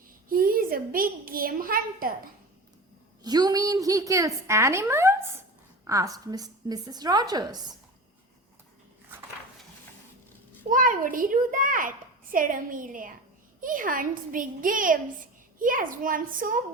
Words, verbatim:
He is a big game hunter. You mean he kills animals? Asked Miss, Missus Rogers. Why would he do that? Said Amelia. He hunts big games. He has one so